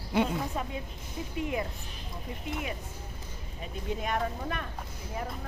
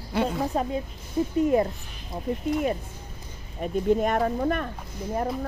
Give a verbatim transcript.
Mm-mm. Masabi fifty years. O, fifty years. Eh, di binayaran mo na. Binayaran mo na.